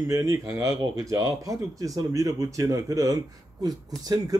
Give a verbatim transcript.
면이 강하고 그죠? 파죽지선을 밀어붙이는 그런 굳센 그런